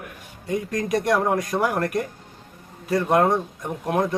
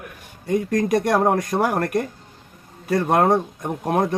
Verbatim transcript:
এই পিনটাকে আমরা অনেক সময় অনেকে তেল বাড়ানোর এবং কমানোর